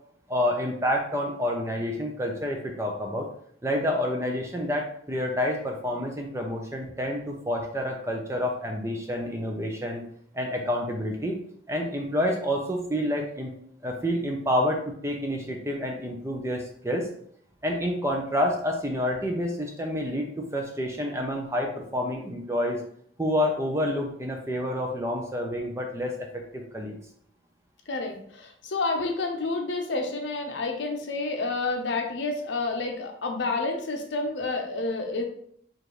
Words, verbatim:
uh, impact on organization culture. If we talk about, like, the organization that prioritize performance in promotion tend to foster a culture of ambition, innovation, and accountability, and employees also feel like em- uh, feel empowered to take initiative and improve their skills. And in contrast, a seniority based system may lead to frustration among high performing employees who are overlooked in a favor of long serving but less effective colleagues. Correct. So I will conclude this session, and I can say uh, that yes, uh, like a balanced system uh, uh,